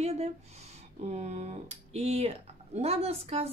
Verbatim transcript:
И надо сказать,